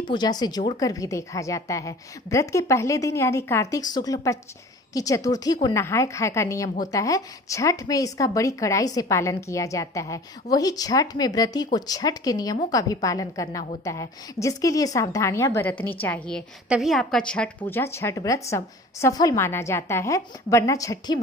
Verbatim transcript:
पूजा से जोड़कर भी देखा जाता है। व्रत के पहले दिन यानी कार्तिक शुक्ल पक्ष की चतुर्थी को नहाय खाए का नियम होता है। छठ में इसका बड़ी कड़ाई से पालन किया जाता है। वही छठ में व्रती को छठ के नियमों का भी पालन करना होता है, जिसके लिए सावधानियां बरतनी चाहिए, तभी आपका छठ पूजा छठ व्रत सब सफल माना जाता है, वरना छठी